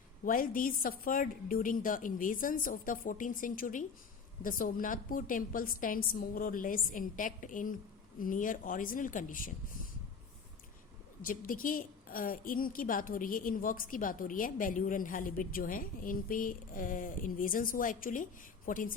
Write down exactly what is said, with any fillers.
While these suffered during the invasions of the fourteenth century, the Somnathpur temple stands more or less intact in near original condition. जब देखिए इनकी बात हो रही है, इन works की बात हो रही है, बेलूर एंड हालीबिट जो हैं, इन पे इन्वेजन्स हुआ एक्चुअली फोर्टीन